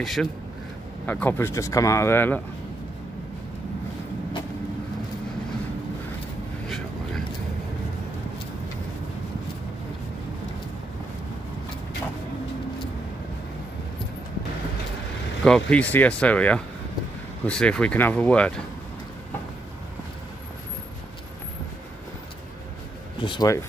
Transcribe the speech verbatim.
That copper's just come out of there, look. Got a P C S O here. We'll see if we can have a word. Just wait